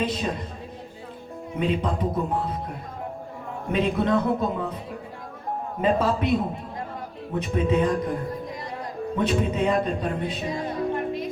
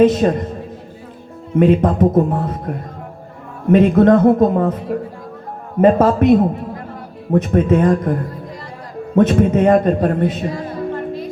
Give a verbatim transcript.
ईश्वर मेरे पापों को माफ़ कर, मेरे गुनाहों को माफ़ कर। मैं पापी हूँ, मुझ पे दया कर, मुझ पे दया कर परमेश्वर।